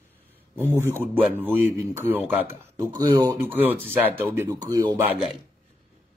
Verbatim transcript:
Un mauvais coup de bois, vous voyez, puis nous créons caca. Nous créons, nous créons petit satan ou bien nous créons bagay.